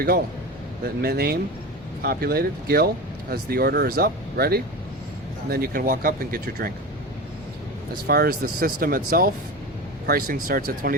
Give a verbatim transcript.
we go. The name populated, Gil, as the order is up, ready, and then you can walk up and get your drink. As far as the system itself, pricing starts at twenty.